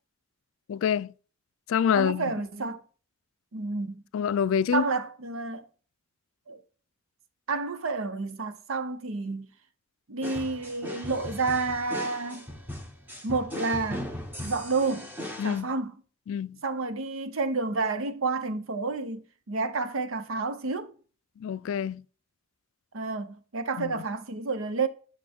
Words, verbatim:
Ok, xong Không là có phải sọt. Ừ. xong dọn đồ về Xong chứ. là ờ, ăn buffet ở resort xong thì đi lội ra, một là dọn đồ Ừ. xà phòng, Ừ. xong rồi đi trên đường về đi qua thành phố thì ghé cà phê cà pháo xíu. Ok. Ờ, ghé cà Ừ. phê cà pháo xíu rồi là lên